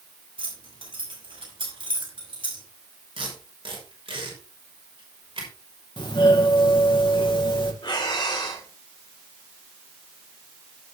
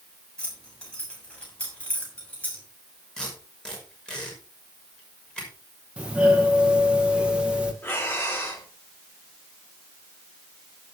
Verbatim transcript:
Uh...